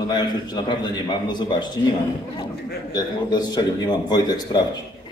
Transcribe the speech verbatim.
Zastanawiam się, czy naprawdę nie mam. No zobaczcie, nie mam. Jak mogę strzelił, nie mam. Wojtek, sprawdź.